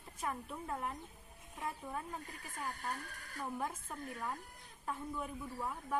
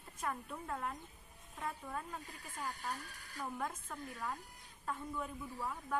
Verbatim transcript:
tercantum dalam Peraturan Menteri Kesehatan Nomor sembilan Tahun dua ribu dua